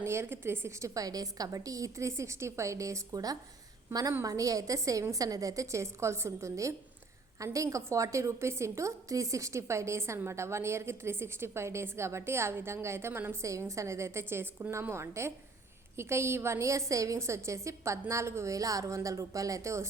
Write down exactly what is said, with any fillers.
ఇయర్కి three sixty five days కాబట్టి ఈ త్రీ సిక్స్టీ ఫైవ్ డేస్ కూడా మనం మనీ అయితే సేవింగ్స్ అనేది అయితే చేసుకోవాల్సి ఉంటుంది. అంటే ఇంకా forty rupees into three sixty five days అనమాట. వన్ ఇయర్కి త్రీ సిక్స్టీ ఫైవ్ డేస్ కాబట్టి ఆ విధంగా అయితే మనం సేవింగ్స్ అనేది అయితే చేసుకున్నాము అంటే ఇక ఈ వన్ ఇయర్ సేవింగ్స్ వచ్చేసి పద్నాలుగు వేల ఆరు వందల రూపాయలు అయితే వస్తుంది.